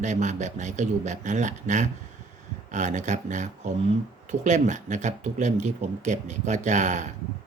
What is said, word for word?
ได้มาแบบไหนก็อยู่แบบนั้นแหละนะอ่านะครับนะผมทุกเล่มแหละนะครับทุกเล่มที่ผมเก็บเนี่ยก็จะ